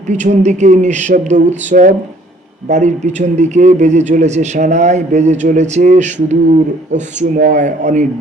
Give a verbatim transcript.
পিছন দিকে নিঃশব্দ উৎসব, বাড়ির পিছন দিকে বেজে চলেছে সানাই, বেজে চলেছে সুদূর অশ্রুময় অনির্বাণ।